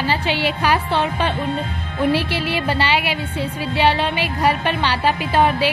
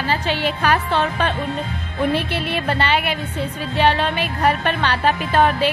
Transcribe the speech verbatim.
आना चाहिए। खास तौर पर उन उन्हीं के लिए बनाए गए विशेष विद्यालयों में घर पर माता पिता और देख